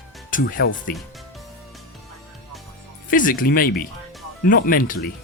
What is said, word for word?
too healthy. Physically maybe, not mentally.